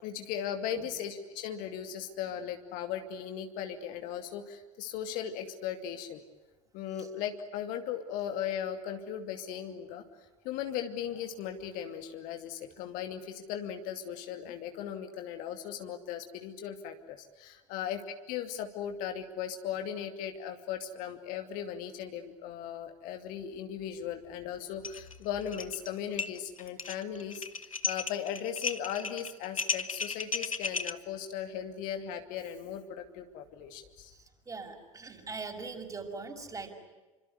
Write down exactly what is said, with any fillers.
Educa- uh, by this education reduces the like poverty, inequality, and also the social exploitation. Mm, like I want to uh, uh, conclude by saying uh, human well-being is multidimensional, as I said, combining physical, mental, social, and economical, and also some of the spiritual factors. Uh, effective support uh, requires coordinated efforts from everyone, each and ev- uh, every individual, and also governments, communities, and families. Uh, by addressing all these aspects, societies can uh, foster healthier, happier, and more productive populations. Yeah, I agree with your points. Like